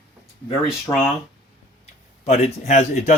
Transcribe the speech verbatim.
very strong, but it has it does